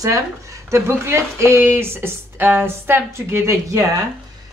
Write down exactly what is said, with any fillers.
The booklet is uh, stamped together here